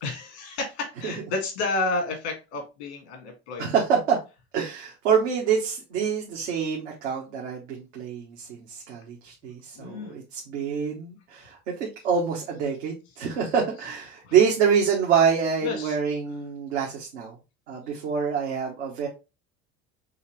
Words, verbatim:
That's the effect of being unemployed. For me, this this is the same account that I've been playing since college days. So Mm. it's been, I think, almost a decade. This is the reason why I'm Yes. wearing glasses now. Uh, before I have a very